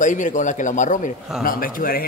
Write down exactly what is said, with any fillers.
Estoy, mire, con la que la amarró, mire. Ah. No, me chugaré.